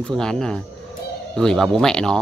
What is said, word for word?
phương án là gửi vào bố mẹ nó.